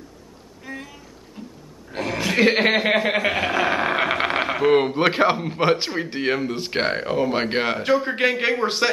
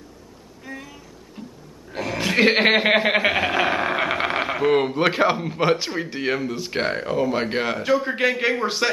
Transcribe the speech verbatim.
Boom, look how much we D M'd this guy. Oh my god. Joker gang gang, we're set.